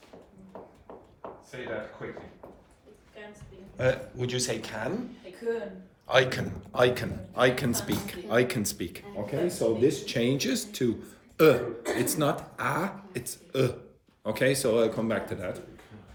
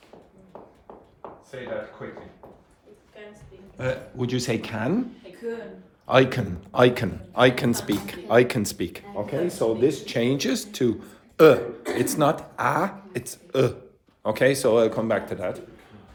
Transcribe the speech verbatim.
Say that quickly. Can speak. Uh, would you say can? I can. I can. I can. I can speak. I can speak. Okay, so this changes to uh. It's not a, it's uh. Okay, so I'll come back to that.